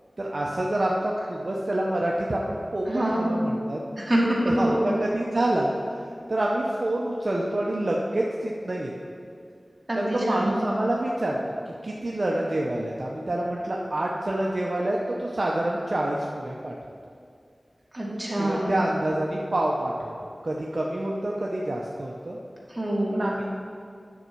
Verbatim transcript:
तर असं जर आता खूपच त्याला मराठीत आपण पोपट म्हणून हां. म्हणतात. कधी झाला, तर आम्ही फोन उचलतो आणि लगेच तिथनं येतो. तर अगदी तो माणूस छान. आम्हाला विचारतो, की किती जण जेवायला आहेत? आम्ही त्याला म्हटलं आठ जण जेवायला आहेत, तर तो साधारण चाळीस पोहे पाठवतो. अच्छा. किंवा त्या अंदाजाने पाव पाठवतो. कधी कमी होतं, कधी जास्त होतं. पण हो. आम्ही